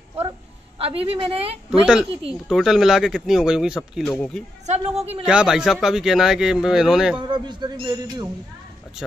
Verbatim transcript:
और अभी भी मैंने टोटल की थी। टोटल मिला के कितनी हो गई होंगी सबकी लोगों की? सब लोगों की मिला। क्या भाई साहब का भी कहना है कि इन्होंने पंद्रह बीस करीब मेरी भी होंगी।